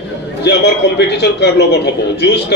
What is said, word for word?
যে আমাৰ কম্পিটিশ্যন কাৰ লগত হ'ব, যুঁজ